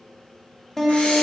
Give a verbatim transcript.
(no speech)